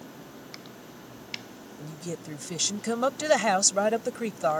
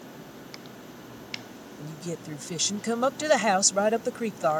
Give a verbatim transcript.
You get through fishing, come up to the house right up the creek there.